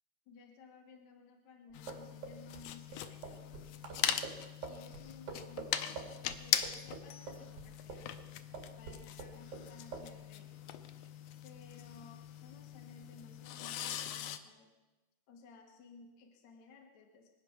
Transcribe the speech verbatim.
Ya estaba viendo una página que se llama Mister Pet y es un como parte de vacaciones para sacar mascotas de perros. Pero no me salen demasiado caros. O sea, sin exagerarte, te